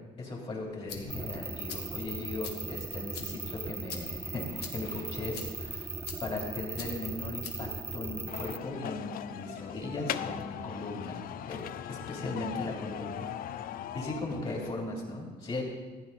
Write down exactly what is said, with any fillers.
Eso fue algo que le dije a Gio. Oye Gio, este, necesito que me, que me coaches para tener el menor impacto en mi cuerpo y en mis rodillas y en mi columna, especialmente la columna. Y sí, como que hay formas, ¿no? Sí hay